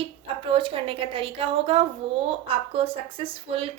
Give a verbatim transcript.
approach करने का तरीका होगा वो आपको सक्सेसफुल